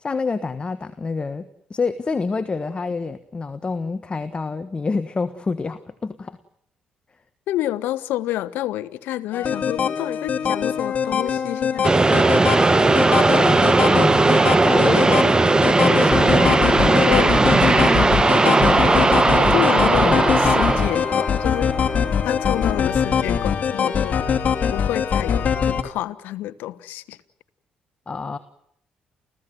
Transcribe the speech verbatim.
像那个胆大党那个，所以所以你会觉得他有点脑洞开到你有点受不了了吗？那没有到受不了，但我一开始会想说，我到底在讲什么东西？他创造了世界观之后，不会再有更夸张的东西啊。